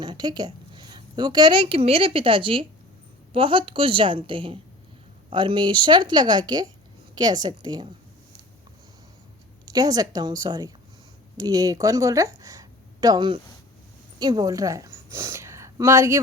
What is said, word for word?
ठीक है। तो वो कह रहे हैं कि मेरे पिताजी बहुत कुछ जानते हैं और मैं ये शर्त लगा के कह सकती हूँ कह सकता हूँ सॉरी ये कौन बोल रहा है? टॉम ये बोल रहा है। मार्गी